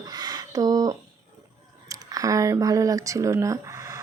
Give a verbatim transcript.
তো আর ভালো লাগছিল না।